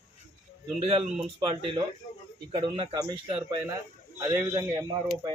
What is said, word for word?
దుండిగల్ మున్సిపాలిటీలో ఇక్కడ ఉన్న కమిషనర్ పైన అదేవిధంగా ఎంఆర్ఓ పైన